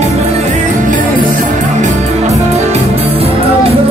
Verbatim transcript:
(no speech)